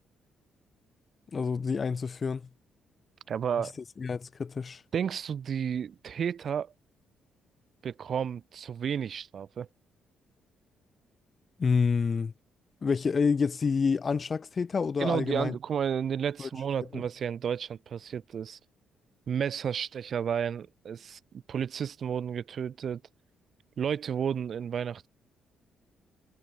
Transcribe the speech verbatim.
Also die einzuführen. Ich Aber sehe es eher als kritisch. denkst du, die Täter bekommen zu wenig Strafe? Hm. Welche, äh, jetzt die Anschlagstäter oder Genau, die an, allgemein guck mal, in den letzten deutsche Monaten, Städte? was hier in Deutschland passiert ist, Messerstechereien, es, Polizisten wurden getötet, Leute wurden in Weihnachten